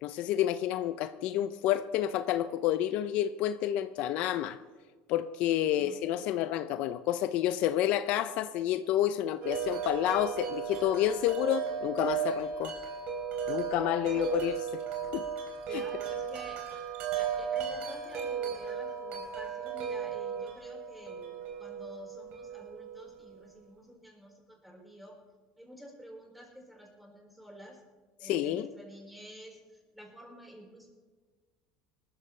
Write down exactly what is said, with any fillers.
No sé si te imaginas un castillo, un fuerte, me faltan los cocodrilos y el puente en la entrada, nada más, porque si Mm. no se me arranca. Bueno, cosa que yo cerré la casa, sellé todo, hice una ampliación para el lado, se- dejé todo bien seguro, nunca más se arrancó, nunca más le dio por irse. Claro, es que ah, eh, hay otras de la comunidad como espacios. Mira, eh, yo creo que cuando somos adultos y recibimos un diagnóstico tardío, hay muchas preguntas que se responden solas desde nuestra Sí, niñez, la forma incluso